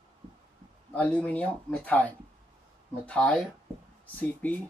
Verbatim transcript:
aluminium methyl methyl C p